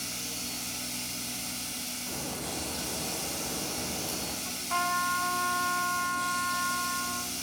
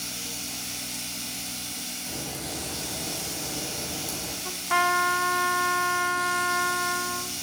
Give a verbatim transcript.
(no speech)